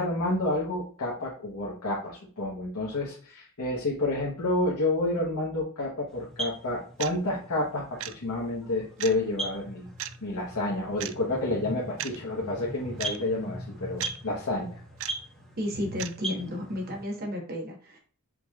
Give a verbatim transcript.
armando algo capa por capa, supongo. Entonces, eh, si por ejemplo yo voy a ir armando capa por capa, ¿cuántas capas aproximadamente debe llevar mi, mi lasaña? O disculpa que le llame pasticho, lo que pasa es que en mi país le llaman así, pero lasaña. Y sí, te entiendo, a mí también se me pega.